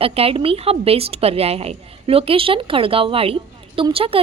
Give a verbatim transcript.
Academy हा best पर्याय आहे. लोकेशन खडगाववाडी. तुमच्या